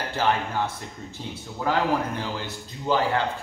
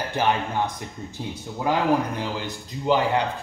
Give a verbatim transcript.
diagnostic routine. So what I want to know is, do I have